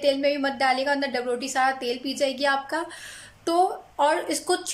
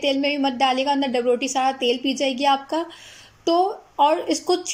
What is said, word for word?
तेल में भी मत डालिएगा, अंदर डबरोटी सारा तेल पी जाएगी आपका। तो और इसको